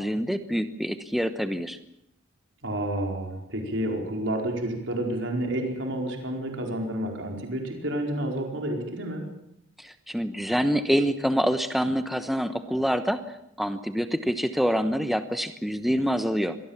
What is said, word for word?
Üzerinde büyük bir etki yaratabilir. Aa, peki okullarda çocuklara düzenli el yıkama alışkanlığı kazandırmak antibiyotik direncini azaltmada etkili mi? Şimdi düzenli el yıkama alışkanlığı kazanan okullarda antibiyotik reçete oranları yaklaşık yüzde yirmi azalıyor.